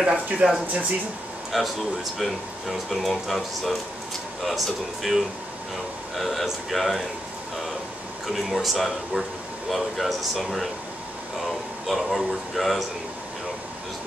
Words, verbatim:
About the two thousand ten season? Absolutely. It's been, you know, it's been a long time since I've uh, stepped on the field, you know, as, as a guy, and uh, couldn't be more excited to work with a lot of the guys this summer, and um, a lot of hard-working guys, and